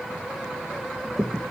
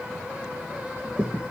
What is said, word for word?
(no speech)